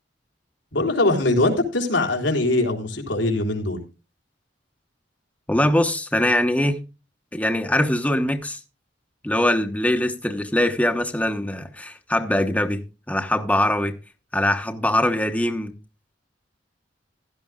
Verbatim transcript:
بقول لك يا ابو حميد، هو انت بتسمع اغاني ايه او موسيقى ايه اليومين دول؟ والله بص انا يعني ايه. يعني عارف الذوق الميكس اللي هو البلاي ليست اللي تلاقي فيها مثلا حبة اجنبي على حبة عربي على حبة عربي قديم.